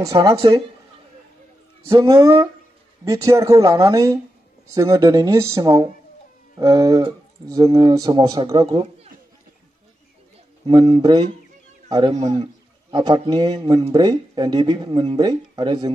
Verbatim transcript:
सानाखै जोङो बिटिआर खौ लानानै जोङो दिनैनि सिमाव जोङो सोमावसारग्रा ग्रुप मोनब्रै आरो मोन आफादनि मोनब्रै एनडिबि मोनब्रै आरो जों